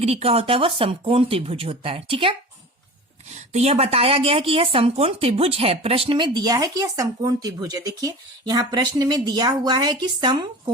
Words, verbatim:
Degree का होता है वो समकोण त्रिभुज होता है। ठीक है, तो यह बताया गया है कि यह समकोण त्रिभुज है। प्रश्न में दिया है कि यह समकोण त्रिभुज है। देखिए यहाँ प्रश्न में दिया हुआ है कि समकोण